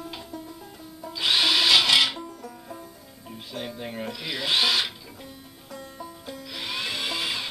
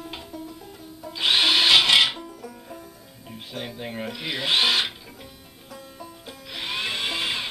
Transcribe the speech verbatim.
Do the same thing right here.